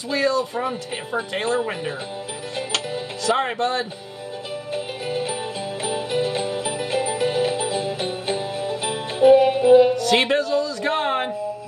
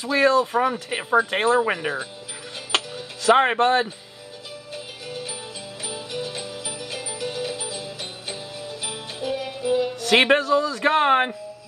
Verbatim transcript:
wheel from for Taylor Winder. Sorry, bud. C-Bizzle is gone.